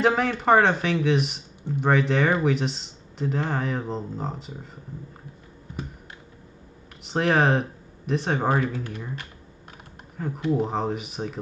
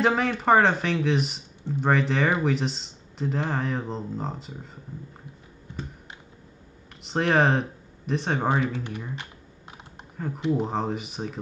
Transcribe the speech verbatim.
The main part, I think, is right there. We just did that. I have a lot of... So yeah, this I've already been here. Kind of cool how there's like a